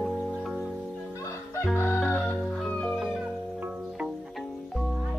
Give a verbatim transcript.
(no speech)